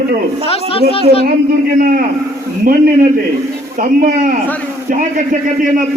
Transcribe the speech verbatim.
ಇವತ್ತು ರಾಮದುರ್ಗಿನ ಮಣ್ಣಿನಲ್ಲಿ ತಮ್ಮ ಚಾಕಚಕತೆಯನ್ನು